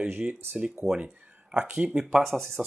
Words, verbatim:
de silicone. Aqui me passa a sensação